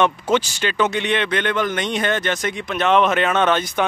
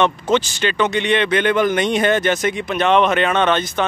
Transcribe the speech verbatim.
कुछ स्टेटों के लिए अवेलेबल नहीं है, जैसे कि पंजाब, हरियाणा, राजस्थान